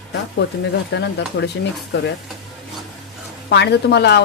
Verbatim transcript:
आता कोथिंबीर घातल्यानंतर थोडीशी मिक्स करूयात. पाणी जर तुम्हाला